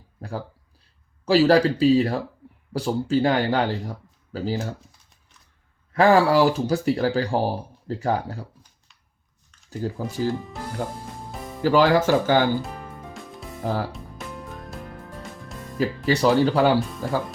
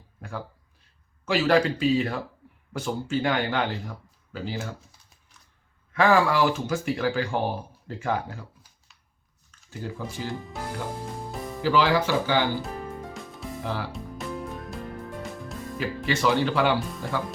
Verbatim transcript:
นะครับก็อยู่ได้เป็นปีนะครับผสมปีหน้ายังได้เลยนะครับแบบนี้นะครับห้ามเอาถุงพลาสติกอะไรไปห่อเด็ดขาดนะครับจะเกิดความชื้นนะครับเรียบร้อยครับสำหรับการเก็บเกสรอินทผลัมนะครับ